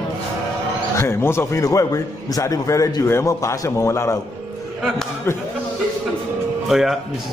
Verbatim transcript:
mo sọ fún yín kó wá pé Mister Adé mo fẹ́ rẹ́díò ẹ mọ̀ pàṣẹ mọ́ wọn lára o. Ó yá.